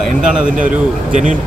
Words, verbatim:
എന്താണ് അതിൻ്റെ ഒരു ജെന്യൂൻ